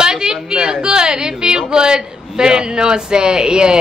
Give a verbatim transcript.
But it feel good. It feel good. But no say, yeah.